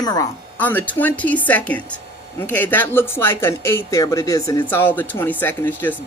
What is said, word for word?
wrong. On the twenty-second. Okay, that looks like an eight there, but it isn't. It's all the twenty-second. It's just